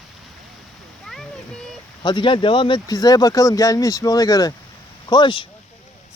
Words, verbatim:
Hadi gel devam et. Pizzaya bakalım gelmiş mi ona göre. Koş.